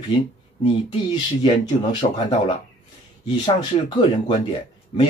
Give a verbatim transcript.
频，你第一时间就能收看到了。以上是个人观点，没有。